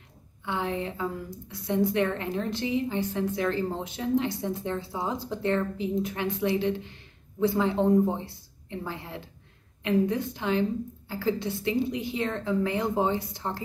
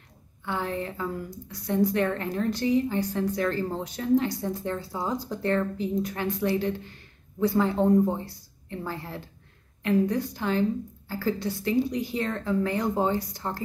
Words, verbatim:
I um, sense their energy, I sense their emotion, I sense their thoughts, but they're being translated with my own voice in my head. And this time I could distinctly hear a male voice talking